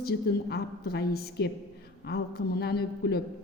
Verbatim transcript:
жытын аптыга искеп алкымынан өпкүлөп